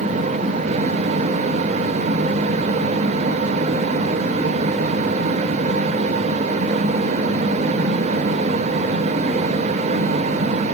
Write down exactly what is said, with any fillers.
(no speech)